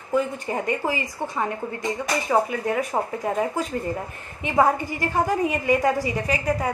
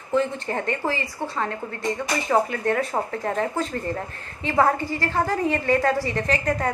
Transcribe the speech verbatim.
कोई कुछ कह दे, कोई इसको खाने को भी देगा, कोई चॉकलेट दे रहा है, शॉप पे जा रहा है, कुछ भी दे रहा है, ये बाहर की चीज़ें खाता नहीं है, लेता है तो सीधे फेंक देता है।